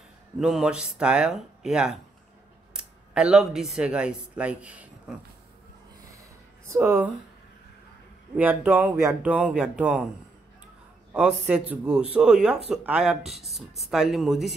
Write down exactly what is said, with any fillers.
no much style. Yeah, I love this hair, guys. Like, so we are done, we are done, we are done, all set to go. So you have to add styling mode. This